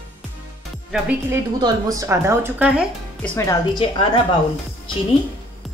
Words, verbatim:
रबड़ी के लिए दूध ऑलमोस्ट आधा हो चुका है। इसमें डाल दीजिए आधा बाउल चीनी